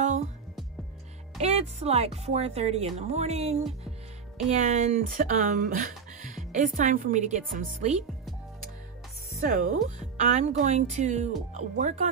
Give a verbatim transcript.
It's like four thirty in the morning, and um, it's time for me to get some sleep. So I'm going to work on